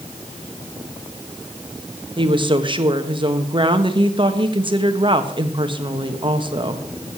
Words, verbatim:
He was so sure of his own ground that he thought he considered Ralph impersonally also.